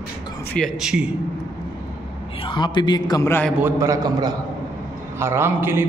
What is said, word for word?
काफ़ी अच्छी। यहाँ पे भी एक कमरा है, बहुत बड़ा कमरा, आराम के लिए